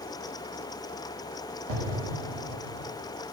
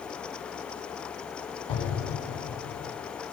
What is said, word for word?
(no speech)